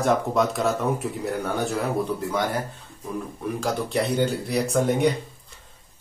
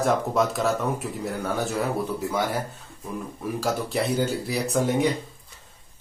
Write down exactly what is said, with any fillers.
आज आपको बात कराता हूं, क्योंकि मेरे नाना जो है वो तो बीमार हैं, उन, उनका तो क्या ही रिएक्शन लेंगे।